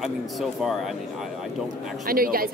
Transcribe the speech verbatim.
I mean, so far, I mean, I, I don't actually I know, know you guys